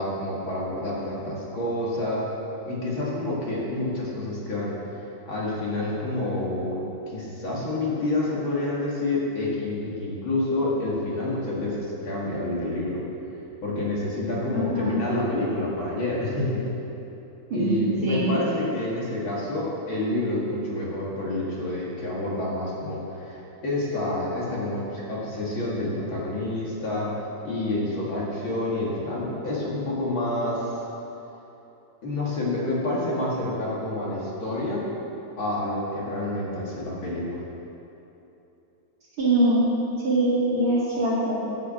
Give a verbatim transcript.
como para guardar tantas cosas y quizás como que muchas cosas quedan al final como quizás omitidas, se podrían decir, e que, y que incluso el final muchas veces cambia el del libro, porque necesitan como Ajá. terminar la película para ayer. Y me Sí, parece que en ese caso el libro es mucho mejor por el hecho de que aborda más como esta, esta como obs- obsesión del protagonista y en su atracción y el final es un poco más, no sé, me, me parece más cercano como a la historia a lo que realmente hace la película. sí, sí, sí, es cierto.